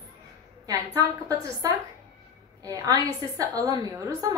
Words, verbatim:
Yani tam kapatırsak e, aynı sesi alamıyoruz ama